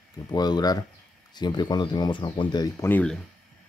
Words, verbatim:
que pueda durar siempre y cuando tengamos una cuenta disponible.